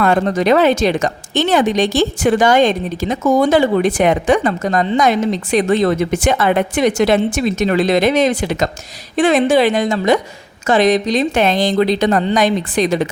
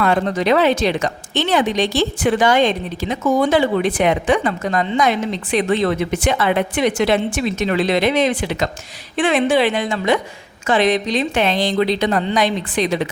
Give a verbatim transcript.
മാറുന്നതുവരെ വഴറ്റിയെടുക്കാം. ഇനി അതിലേക്ക് ചെറുതായി അരിഞ്ഞിരിക്കുന്ന കൂന്തൾ കൂടി ചേർത്ത് നമുക്ക് നന്നായി ഒന്ന് മിക്സ് ചെയ്ത് യോജിപ്പിച്ച് അടച്ച് വെച്ച് ഒരു അഞ്ച് മിനിറ്റിനുള്ളിൽ വരെ വേവിച്ചെടുക്കാം. ഇത് വെന്ത് കഴിഞ്ഞാൽ നമ്മൾ കറിവേപ്പിലയും തേങ്ങയും കൂടിയിട്ട് നന്നായി മിക്സ് ചെയ്തെടുക്കാം.